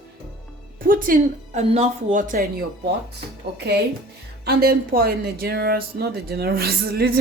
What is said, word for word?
put in enough water in your pot, okay, and then pour in a generous, not a generous, little